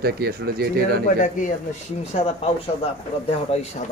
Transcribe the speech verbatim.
এটা কি আসলে যে এটা রানী এটা কি আপনার শিং সাদা পাউ সাদা পুরো দেহটাই সাদা।